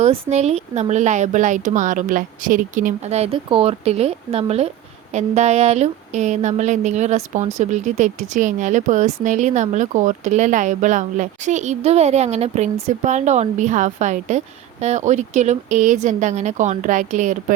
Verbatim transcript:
Personally നമ്മൾ ലയബിളായിട്ട് മാറും അല്ലേ ശരിക്കും. അതായത് കോർട്ടിൽ നമ്മൾ എന്തായാലും നമ്മൾ എന്തെങ്കിലും റെസ്പോൺസിബിലിറ്റി തെറ്റിച്ച് കഴിഞ്ഞാൽ പേഴ്സണലി നമ്മൾ കോർട്ടിൽ ലയബിൾ ആവും അല്ലേ. പക്ഷേ ഇതുവരെ അങ്ങനെ പ്രിൻസിപ്പാളിൻ്റെ ഓൺ ബിഹാഫായിട്ട് ഒരിക്കലും ഏജൻറ്റ് അങ്ങനെ കോൺട്രാക്റ്റിൽ ഏർപ്പെടും